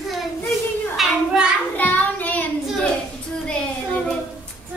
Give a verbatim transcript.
and run down and to, to the